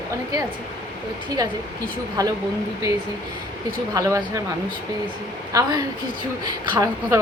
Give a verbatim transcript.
অনেকে আছে। তো ঠিক আছে, কিছু ভালো বন্ধু পেয়েছি, কিছু ভালোবাসার মানুষ পেয়েছি, আবার কিছু খারাপ কথা